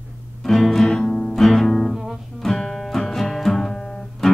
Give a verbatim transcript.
(no speech)